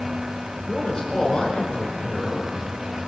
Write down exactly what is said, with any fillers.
Notice all I can put in here